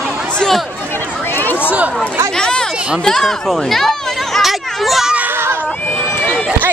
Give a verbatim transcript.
What's up? What's up? No. I'm be careful. No, I don't. I, what up?